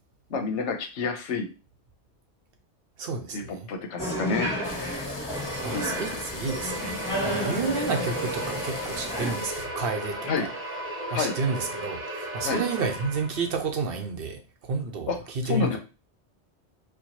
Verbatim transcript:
まあみんなが聴きやすいそうですね、J-ポップって感じですかね。いいですいいですいいですね。有名な曲とか結構知ってるんですよ。楓とか、はいまあ、知ってるんですけど、はいまあ、それ以外全然聞いたことないんで、今度は聞いてみる。